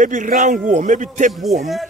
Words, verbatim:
maybe round worm, maybe tapeworm,